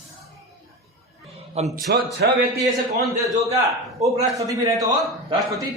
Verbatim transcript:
हम छह छह व्यक्ति ऐसे कौन थे जो क्या उपराष्ट्रपति भी रहते हो, राष्ट्रपति